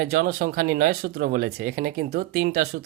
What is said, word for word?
জনসংখ্যা নির্ণয়ের সূত্র বলেছে, এখানে কিন্তু তিনটা সূত্র